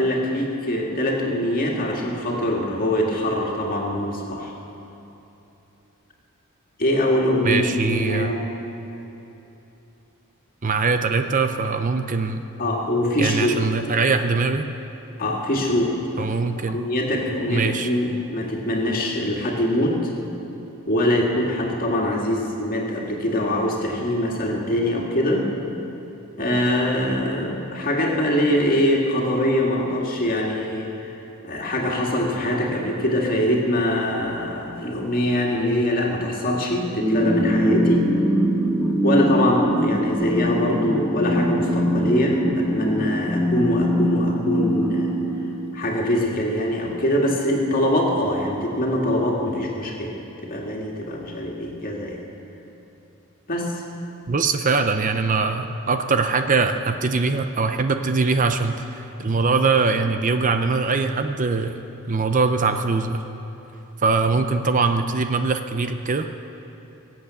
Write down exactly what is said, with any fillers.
قال لك ليك ثلاث أمنيات علشان خاطر هو يتحرر طبعا من المصباح. إيه أول أمنية؟ ماشي. معايا تلاتة فممكن آه وفي يعني عشان شروط. أريح دماغي آه في شروط. فممكن. أمنيتك أمنيتك ماشي. إن ما تتمناش لحد يموت، ولا يكون حد طبعا عزيز مات قبل كده وعاوز تحييه مثلا تاني أو كده. آه حاجات بقى اللي هي إيه قدرية، ما أقدرش يعني حاجة حصلت في حياتك قبل كده فيا ريت ما الأمنية يعني اللي هي لا ما تحصلش تتلغى من حياتي، ولا طبعا يعني زيها برضو ولا حاجة مستقبلية أتمنى أكون وأكون وأكون حاجة فيزيكال يعني أو كده، بس طلبات أه يعني تتمنى طلبات مفيش مشكلة، تبقى غني تبقى مش عارف إيه كذا يعني. بس بص فعلا يعني أنا أكتر حاجة أبتدي بيها أو أحب أبتدي بيها عشان الموضوع ده يعني بيوجع دماغ أي حد، الموضوع بتاع الفلوس ده. فممكن طبعا نبتدي بمبلغ كبير كده،